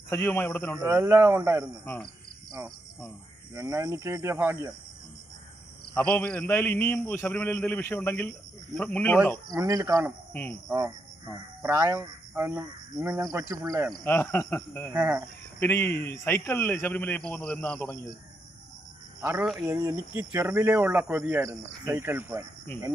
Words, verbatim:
സജീവമായി ഇവിടെ തന്നെ എല്ലാം ഉണ്ടായിരുന്നു. എന്നെ എനിക്ക് കിട്ടിയ ഭാഗ്യം. അപ്പോൾ എന്തായാലും ഇനിയും ശബരിമലയിൽ എന്തെങ്കിലും വിഷയം ഉണ്ടെങ്കിൽ മുന്നിൽ മുന്നിൽ കാണും. പ്രായം അതൊന്നും ഇന്ന് ഞാൻ കൊച്ചു പിള്ളയാണ്. പിന്നെ ഈ സൈക്കിളിൽ ശബരിമലയിൽ പോകുന്നത് എന്നാണ് തുടങ്ങിയത്? അറു എനിക്ക് ചെറുതിലേ ഉള്ള കൊതിയായിരുന്നു സൈക്കിൾ പോകാൻ.